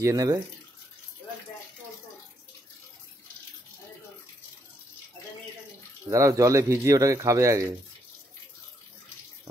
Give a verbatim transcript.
ये नेबे দাঁড়াও জলে ভিজিয়ে ওটাকে খাবে আগে